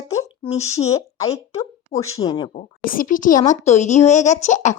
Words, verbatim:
মিশিয়ে আরেকটু কষিয়ে নেব। রেসিপিটি আমার তৈরি হয়ে গেছে। এখন